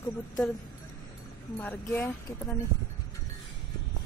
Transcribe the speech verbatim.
कबूतर मर गया कि पता नहीं।